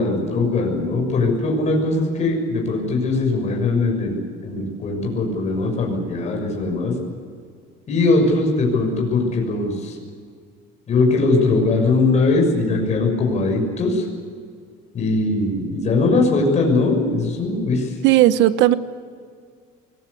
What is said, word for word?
otro jugador, ¿no? Por ejemplo, una cosa es que de pronto ellos se sumerjan en el, en el cuento por problemas familiares o demás, y otros de pronto porque los, yo creo que los drogaron una vez y ya quedaron como adictos y, y ya no la sueltan, ¿no? Eso, uy, Sí, eso también